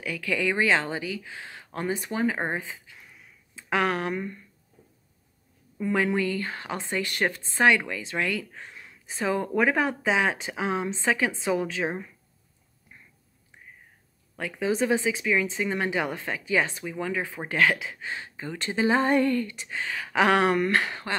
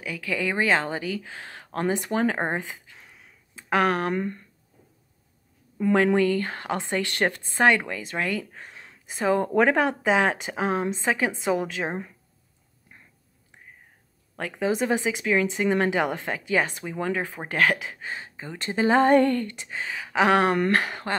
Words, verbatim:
aka reality, on this one earth. Um, when we, I'll say, shift sideways, right? So what about that um, second soldier? Like those of us experiencing the Mandela effect, yes, we wonder if we're dead. Go to the light. Um, wow.